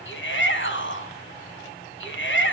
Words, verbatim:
Yeah! Yeah!